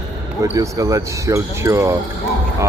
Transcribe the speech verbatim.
Хотів сказати щелчок.